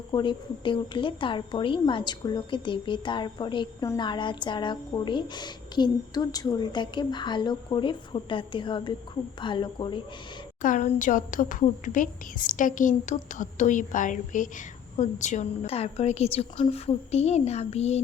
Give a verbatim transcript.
করে ফুটে উঠলে তারপরেই মাছগুলোকে দেবে। তারপরে একটু নাড়াচাড়া করে কিন্তু ঝোলটাকে ভালো করে ফোটাতে হবে, খুব ভালো করে, কারণ যত ফুটবে টেস্টটা কিন্তু ততই বাড়বে ওর জন্য। তারপরে কিছুক্ষণ ফুটিয়ে নামিয়ে